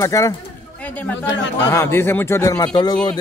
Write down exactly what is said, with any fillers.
la cara? El dermatólogo. Ajá, dice muchos dermatólogos.